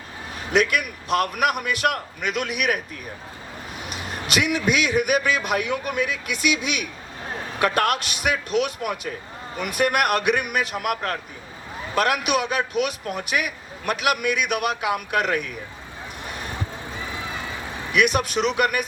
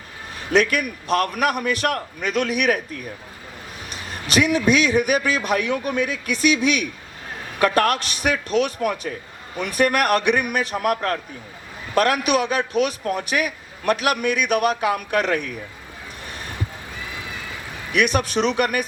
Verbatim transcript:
लेकिन भावना हमेशा मृदुल ही रहती है। जिन भी हृदय प्रिय भाइयों को मेरे किसी भी कटाक्ष से ठोस पहुंचे उनसे मैं अग्रिम में क्षमा प्रार्थी हूं, परंतु अगर ठोस पहुंचे मतलब मेरी दवा काम कर रही है। ये सब शुरू करने